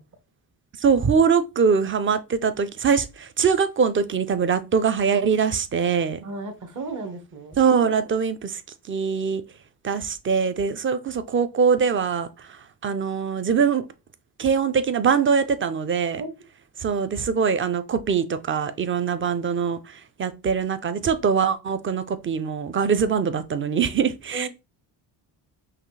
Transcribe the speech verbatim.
そう、ホーロックハマってた時、最初、中学校の時に多分ラットが流行りだして、ああ、やっぱそうなんですね。そう、ラッドウィンプス聞き出して、で、それこそ高校では、あの、自分、軽音的なバンドをやってたので、そう、ですごい、あの、コピーとか、いろんなバンドのやってる中で、ちょっとワンオクのコピーもガールズバンドだったのに